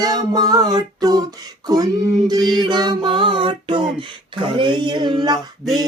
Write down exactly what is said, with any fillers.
மாட்டோம், குந்திட மாட்டோம், கரையெல்லாம்